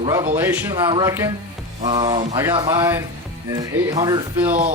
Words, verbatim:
Revelation, I reckon. Um, I got mine in an eight hundred fill